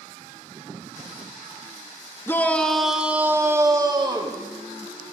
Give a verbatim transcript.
Gol!